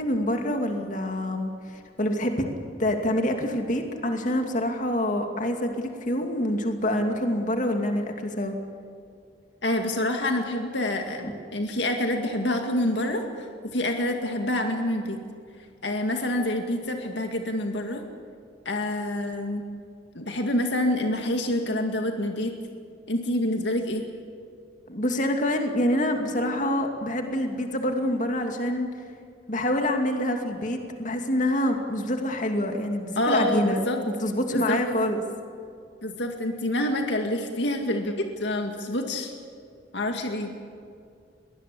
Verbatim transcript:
من بره ولا ولا بتحبي ت- تعملي اكل في البيت؟ علشان انا بصراحه عايزه اجيلك في يوم ونشوف بقى نطلب من بره ولا نعمل اكل سوا. آه بصراحة أنا بحب آه يعني في أكلات بحبها أطلب من بره، وفي أكلات بحبها أعملها من البيت. آه مثلا زي البيتزا بحبها جدا من بره. آه بحب مثلا المحاشي والكلام دوت من البيت. انتي بالنسبة لك ايه؟ بصي انا كمان يعني انا بصراحه بحب البيتزا برضو من بره، علشان بحاول اعملها في البيت بحس انها مش بتطلع حلوه، يعني بالذات اه اه العجينه ما بالظبط. بتظبطش معايا بالظبط. خالص. بالظبط انتي مهما كلفتيها في البيت ما بتظبطش. معرفش ليه.